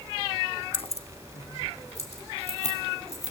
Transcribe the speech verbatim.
(no speech)